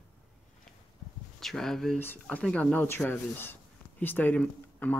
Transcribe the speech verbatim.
Travis. I think I know Travis. He stayed in, in my